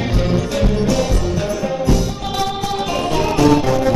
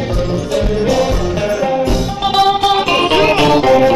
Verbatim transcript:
(no speech)